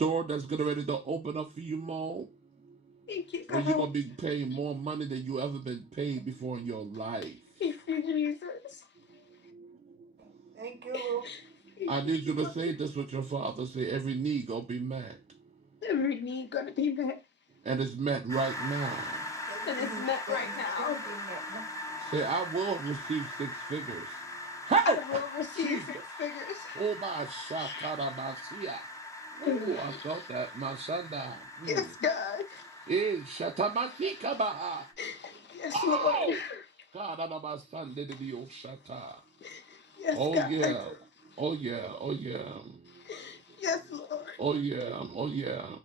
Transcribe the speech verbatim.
door that's getting ready to open up for you, Mo. Thank you, God. And you're going to be paying more money than you ever been paid before in your life. Thank you, Jesus. Thank you. I need you to say this with your father. Say, every need going to be met. Every need going to be met. And it's met right now. And it's met right now. Say, I will receive six figures. I will receive six figures. Oh, my shakarabasia. Oh, I felt that. My son died. Yes, God. Eh, shatamasikabaha. Yes, Lord. God, I know my son did the old shata. Yes, oh, God. Yeah. Oh, yeah. Oh, yeah. Yes, Lord. Oh, yeah. Oh, yeah.